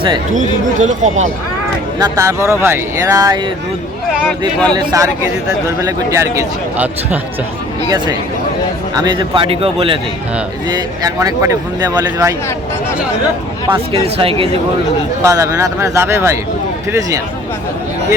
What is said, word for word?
দুই দুধ হলে কপাল না, তারপরও ভাই এরা এই দুধ যদি বললে চার কেজি তাই ধরবে লাগবে দেড় কেজি। আচ্ছা আচ্ছা ঠিক আছে। আমি যে পার্টিকেও বলে দিই যে এক অনেক পার্টি ফোন দিয়ে বলে যে ভাই পাঁচ কেজি ছয় কেজি গরু দুধ পাওয়া যাবে না, মানে যাবে ভাই ফ্রিজিয়ান